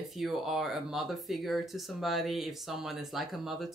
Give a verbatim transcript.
If you are a mother figure to somebody, if someone is like a mother